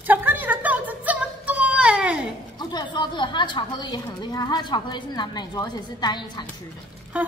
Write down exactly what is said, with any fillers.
巧克力的豆子这么多哎、欸！哦，对，说到这个，它的巧克力也很厉害，它的巧克力是南美洲，而且是单一产区的。